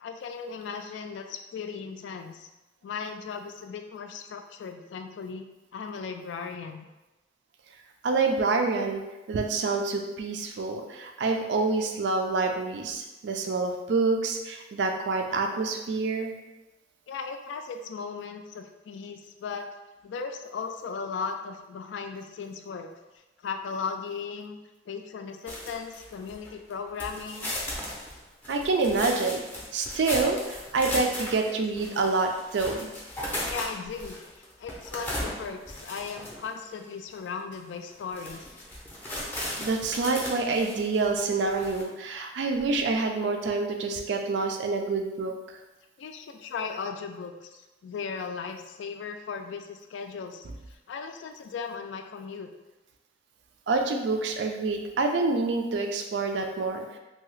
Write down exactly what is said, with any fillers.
I can even imagine that's pretty intense. My job is a bit more structured, thankfully. I'm a librarian. A librarian? That sounds so peaceful. I've always loved libraries. The smell of books, the quiet atmosphere. Yeah, it has its moments of peace, but there's also a lot of behind the scenes work. Cataloging, patron assistance, community programming. I can imagine. Still, I bet you get to read a lot though. Yeah, I do. It's one of the perks. I am constantly surrounded by stories. That's like my ideal scenario. I wish I had more time to just get lost in a good book. You should try audiobooks. They're a lifesaver for busy schedules. I listen to them on my commute. Audiobooks are great. I've been meaning to explore that more.